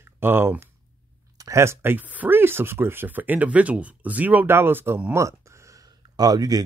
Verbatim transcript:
um, has a free subscription for individuals, zero dollars a month. Uh, you can